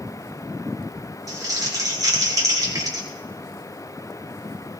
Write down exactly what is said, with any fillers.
(no speech)